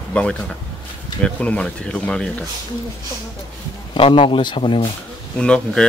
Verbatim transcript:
बांबाय थांगा मे खुनु माने थिखेलुक माने था अ नगले साबने मा उनक